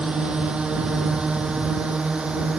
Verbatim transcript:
(no speech)